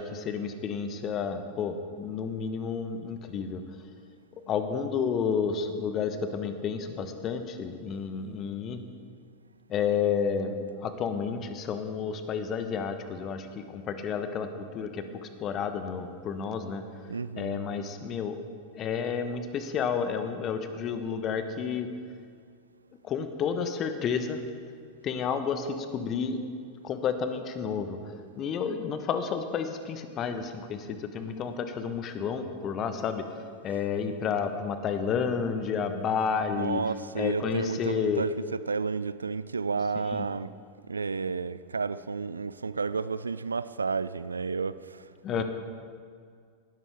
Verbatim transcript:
que seria uma experiência, pô, no mínimo incrível. Algum dos lugares que eu também penso bastante em, em ir atualmente são os países asiáticos. Eu acho que compartilhar daquela cultura que é pouco explorada no- por nós, né? Uhum. É, mas, meu, é muito especial. É, um, é o tipo de lugar que, com toda certeza, tem algo a se descobrir completamente novo. E eu não falo só dos países principais, assim, conhecidos. Eu tenho muita vontade de fazer um mochilão por lá, sabe? É, ir pra, pra uma Tailândia, Bali, Nossa, é, eu tenho muita conhecer. vontade de conhecer a Tailândia também, que Sim. lá, é, cara, eu sou um, sou um cara que gosta bastante de massagem, né? Eu,